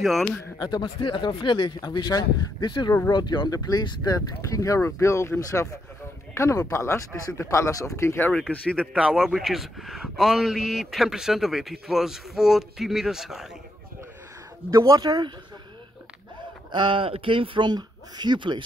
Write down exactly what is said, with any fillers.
אתה מפריע לי, אבישי. This is Rodion, the place that King Herod built himself, kind of a palace. This is the palace of King Herod. You can see the tower, which is only ten percent of it. It was forty meters high. The water uh, came from few places.